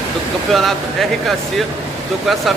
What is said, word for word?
do campeonato R K C. Tô com essa